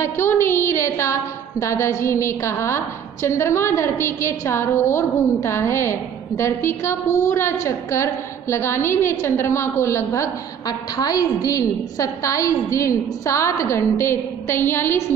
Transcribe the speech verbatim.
क्यों नहीं रहता? दादाजी ने कहा, चंद्रमा धरती के चारों ओर घूमता है। धरती का पूरा चक्कर लगाने में चंद्रमा को लगभग अट्ठाईस दिन, सत्ताईस दिन, सात घंटे, तैंतालीस